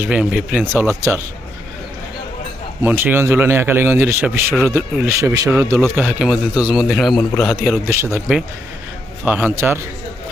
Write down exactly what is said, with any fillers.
BMP Prince আওলাদ চার মুন্সিগঞ্জ উলানিয়া কালীগঞ্জের ঈশা বিশ্বরোড ঈশা বিশ্বরোড দৌলতখা হাকিমউদ্দিন তজুমউদ্দিন হয়ে মনপুরা হাতিয়ার উদ্দেশ্যে থাকবে ফারহান চার।